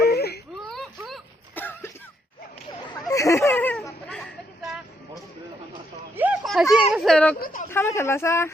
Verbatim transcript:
还是那个时候他们看了噻。